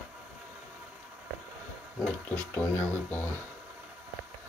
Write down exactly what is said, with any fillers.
Вот то, что у меня выпало